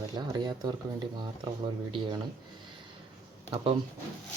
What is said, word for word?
അതല്ല, അറിയാത്തവർക്ക് വേണ്ടി മാത്രമുള്ള ഒരു വീഡിയോ ആണ്. അപ്പം